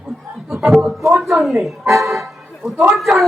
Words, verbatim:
তোর জন্যে তোর জন্য